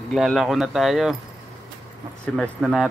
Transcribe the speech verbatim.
Naglalako na tayo. Maximize na natin.